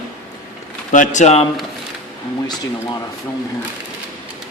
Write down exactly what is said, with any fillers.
But um, I'm wasting a lot of film here.